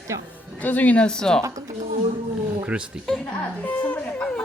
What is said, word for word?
짜증이 났어. 그럴 수도 있겠다.